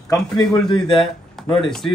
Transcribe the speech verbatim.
ಕಂಪ್ನಿಗಳದ್ದು ಇದೆ ನೋಡಿ. ಶ್ರೀ